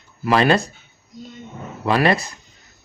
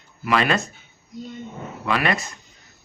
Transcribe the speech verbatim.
minus one x